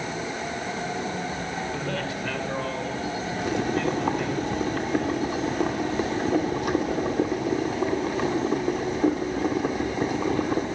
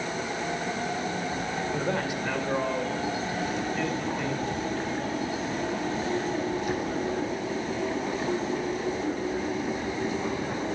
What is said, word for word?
What's that? After all,